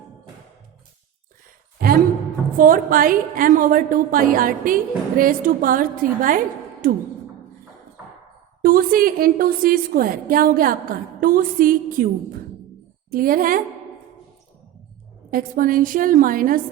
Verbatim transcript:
m four pi m over two pi rt raised to power three by two. To C into C square क्या हो गया आपका to C cube. Clear है. Exponential minus